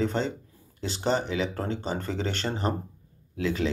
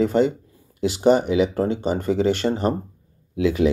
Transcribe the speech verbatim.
Five, इसका electronic configuration हम लिख लेंगे।